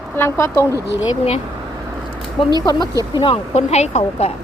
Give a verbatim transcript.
กำลังพอตรงดีๆเลยพวกนี้บ่มีคนมาเก็บพี่น้องคนไทยเขากะ